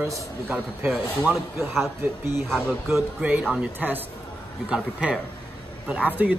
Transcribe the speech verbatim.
First, you gotta prepare. If you want to have be have a good grade on your test, you gotta prepare. But after you